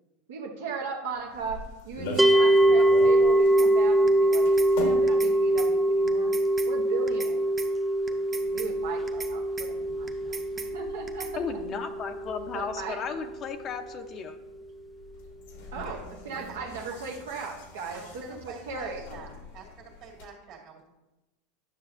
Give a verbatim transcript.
We would tear it up, Monica. You would be on the table. We'd come back and be like, yeah, we don't need B W anymore. We're billionaires. We would buy Clubhouse. I would not buy Clubhouse, buy but I would play craps with you. Oh, see, I've, I've never played craps, guys. This is what Carrie. Ask her to play blackjack.